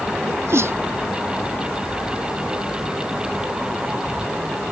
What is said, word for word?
(no speech)